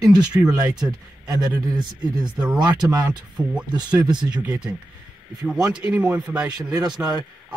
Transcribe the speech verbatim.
industry related, and that it is it is the right amount for the services you're getting. If you want any more information, let us know.